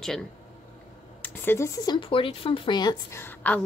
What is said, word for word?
So this is imported from France. I